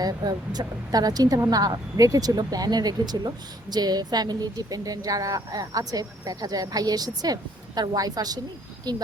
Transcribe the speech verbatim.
তারা চিন্তাভাবনা রেখেছিল, প্ল্যানে রেখেছিল যে ফ্যামিলি ডিপেন্ডেন্ট যারা আছে, দেখা যায় ভাইয়া এসেছে তার ওয়াইফ আসেনি, কিংবা